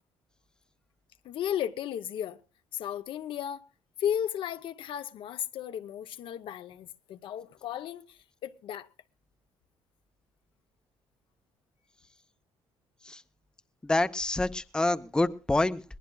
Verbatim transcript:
We a little easier. South India feels like it has mastered emotional balance without calling it that. That's such a good point.